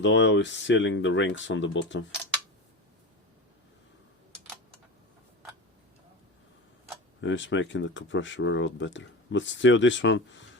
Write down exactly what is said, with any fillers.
Då är vi sealing the rings on the bottom. And it's making the compressor a lot better. But still, this one